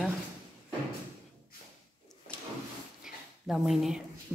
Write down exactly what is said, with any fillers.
दा मैंने